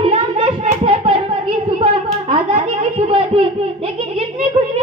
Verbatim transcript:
गुलाम देश में थे, पर ये सुबह आजादी की सुबह थी। लेकिन जितनी खुशी